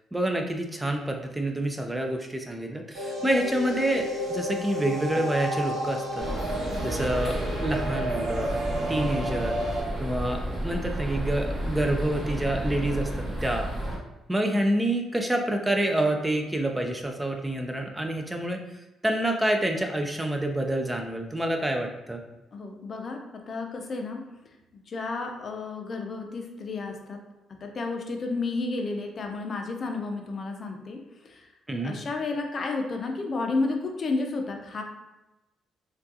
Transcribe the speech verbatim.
बघा ना, किती छान पद्धतीने तुम्ही सगळ्या गोष्टी सांगितल्यात. मग ह्याच्यामध्ये जसं की वेगवेगळ्या वयाचे लोकं असतात. जसं लहान मुलं, टीनेजर किंवा म्हणतात ना, की ग गर्भवती ज्या लेडीज असतात त्या. मग ह्यांनी कशाप्रकारे अ, ते केलं पाहिजे श्वासावर नियंत्रण आणि ह्याच्यामुळे त्यांना काय त्यांच्या आयुष्यामध्ये बदल जाणवेल? तुम्हाला काय वाटतं? हो, बघा आता कसं आहे ना, ज्या अ, गर्भवती स्त्रिया असतात, आता त्या गोष्टीतून मीही गेलेले आहे, त्यामुळे माझेच अनुभव मी तुम्हाला सांगते. हं. अशा वेळेला काय होतं ना, की बॉडीमध्ये खूप चेंजेस होतात. हां